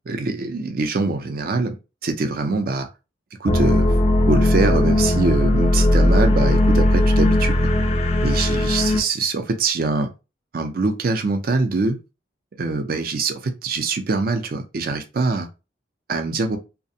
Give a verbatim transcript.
Les les jambes en général, c'était vraiment, bah, écoute, heu, faut le faire même si, heu, même si tu as mal, bah, écoute après tu t'habitues, quoi. Mais j'ai c'est c'est c'est en fait, j'ai un un blocage mental de, heu, bah, j'ai en fait, j'ai super mal, tu vois? Et j'arrive pas à à me dire: «Bon»